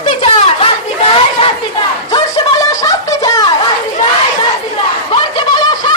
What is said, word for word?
শাস্তি চাই, শাস্তি চাই, শাস্তি চাই।